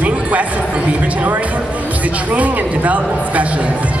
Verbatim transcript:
Lynn Quest from Beaverton, Oregon. She's a training and development specialist.